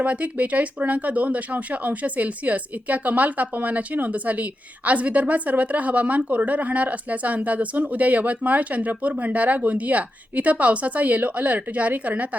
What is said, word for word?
सर्वाधिक बेचाळीस पूर्णांक दोन दशांश अंश सेल्सिअस इतक्या कमाल तापमानाची नोंद झाली। आज विदर्भात सर्वत्र हवामान कोरडं राहणार असल्याचा अंदाज असून उद्या यवतमाळ, चंद्रपूर, भंडारा, गोंदिया इथं पावसाचा येलो अलर्ट जारी करण्यात आला